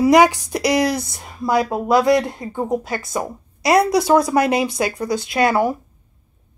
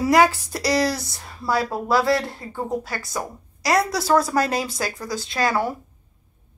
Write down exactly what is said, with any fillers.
Next is my beloved Google Pixel, and the source of my namesake for this channel.